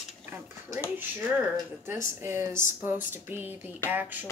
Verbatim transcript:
I'm pretty sure that this is supposed to be the actual